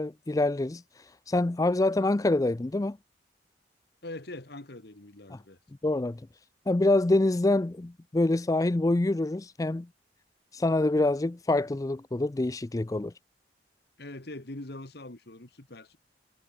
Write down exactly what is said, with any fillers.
ilerleriz. Sen abi zaten Ankara'daydın değil mi? Evet, evet, Ankara'daydım Ah, yıllardır. Evet. doğru hatırlıyorum. Ha, biraz denizden böyle sahil boyu yürürüz. Hem sana da birazcık farklılık olur, değişiklik olur. Evet, evet, deniz havası almış olurum. Süper.